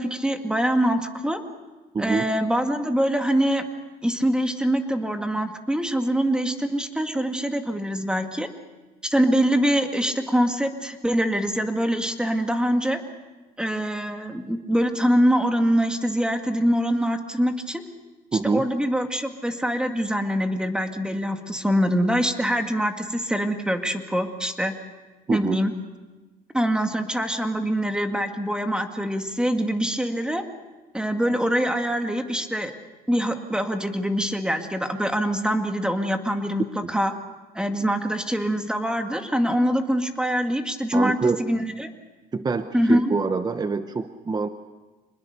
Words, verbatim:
fikri bayağı mantıklı. Hı hı. Eee, bazen de, böyle, hani, ismi değiştirmek de bu arada mantıklıymış. Hazır onu değiştirmişken şöyle bir şey de yapabiliriz belki. İşte, hani, belli bir, işte, konsept belirleriz ya da, böyle, işte, hani, daha önce, eee, böyle, tanınma oranını, işte, ziyaret edilme oranını arttırmak için, Hı işte, hı. orada bir workshop vesaire düzenlenebilir belki belli hafta sonlarında. İşte, her cumartesi seramik workshop'u, işte, Hı ne hı. bileyim, ondan sonra çarşamba günleri belki boyama atölyesi gibi bir şeyleri, eee, böyle, orayı ayarlayıp, işte, bir ho böyle, hoca gibi bir şey gelecek ya da böyle aramızdan biri de onu yapan biri mutlaka, eee, bizim arkadaş çevremizde vardır. Hani, onunla da konuşup ayarlayıp, işte, cumartesi Harika. günleri Süper Hı hı. fikir bu arada. Evet, çok man